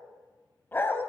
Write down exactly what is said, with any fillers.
(no speech)